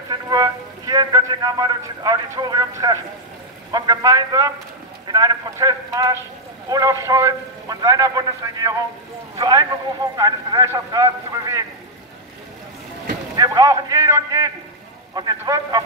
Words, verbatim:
fünfzehn Uhr hier in Göttingen am Auditorium treffen, um gemeinsam in einem Protestmarsch Olaf Scholz und seiner Bundesregierung zur Einberufung eines Gesellschaftsrats zu bewegen. Wir brauchen jede und jeden, um den Druck auf